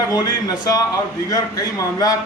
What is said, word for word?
गोली, नशा और दीगर कई मामला